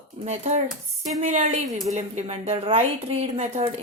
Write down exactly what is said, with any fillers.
method. Similarly, we will implement the write read method